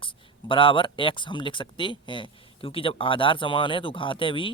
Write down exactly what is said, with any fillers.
बराबर एक्स हम लिख सकते हैं, क्योंकि जब आधार समान है तो घातें भी